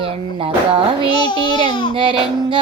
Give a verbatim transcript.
ఎన్న కావేటి రంగరంగ